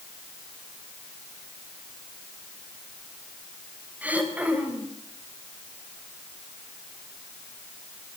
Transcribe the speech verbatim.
(no speech)